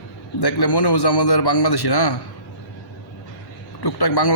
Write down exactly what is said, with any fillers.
দেখলে মনে বোঝা আমাদের বাংলাদেশি না, টুকটাক বাংলা